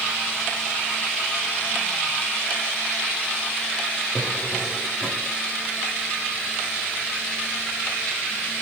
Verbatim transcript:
(no speech)